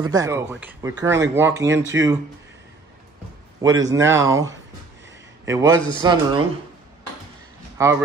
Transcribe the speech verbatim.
the back so real quick. We're currently walking into what is now, it was a sunroom. However,